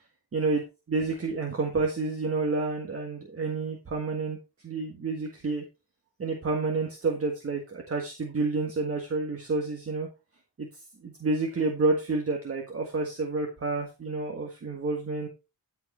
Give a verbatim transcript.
You know, it basically encompasses, you know, land and any permanently, basically any permanent stuff that's like attached to buildings and natural resources. You know, it's it's basically a broad field that like offers several paths, you know, of involvement